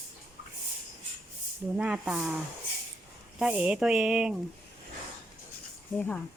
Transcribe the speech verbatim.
ดูหน้าตาเจ้าเอ๋ตัวเองนี่ค่ะ